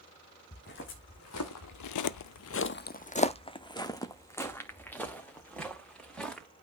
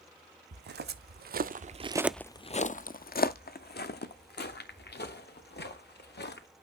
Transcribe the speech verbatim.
(no speech)